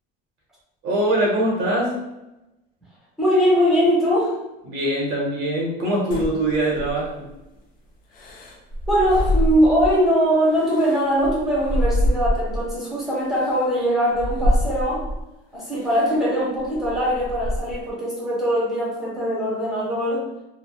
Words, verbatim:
Hola, ¿cómo estás? Muy bien, muy bien. ¿Y tú? Bien, también. ¿Cómo estuvo tu día de trabajo? Bueno, mm, hoy no, no tuve nada, no tuve universidad, entonces justamente acabo de llegar de un paseo, así para que me dé un poquito el aire para salir, porque estuve todo el día enfrente del ordenador